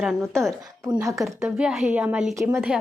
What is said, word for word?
मित्रांनो, तर पुन्हा कर्तव्य आहे या मालिकेमध्ये